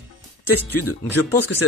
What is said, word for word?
Testude, donc je pense que c'est